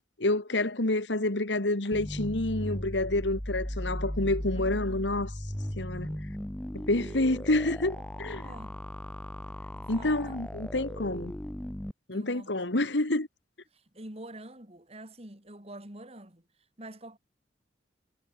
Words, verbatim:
Eu quero comer, fazer brigadeiro de leite ninho, brigadeiro tradicional pra comer com morango. Nossa senhora, é perfeito. É. Então, não tem como. Não tem Nossa, como. em morango, é assim, eu gosto de morango, mas qual-